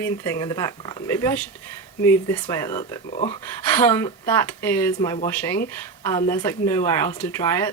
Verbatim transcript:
green thing in the background. Maybe I should move this way a little bit more. Um, that is my washing. Um, there's like nowhere else to dry it.